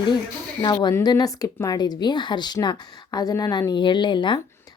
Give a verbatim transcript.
ಇಲ್ಲಿ ನಾವು ಒಂದನ್ನು ಸ್ಕಿಪ್ ಮಾಡಿದ್ವಿ, ಅರಿಶಿನ. ಅದನ್ನು ನಾನು ಹೇಳಲೇ ಇಲ್ಲ.